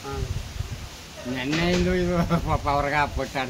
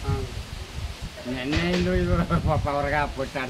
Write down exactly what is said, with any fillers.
Nyanyi lu itu power kapot kan.